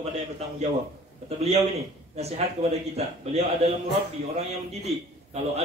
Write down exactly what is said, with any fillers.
kepada yang bertanggung jawab. Kata beliau ini, nasihat kepada kita. Beliau adalah murabbi, orang yang mendidik. Kalau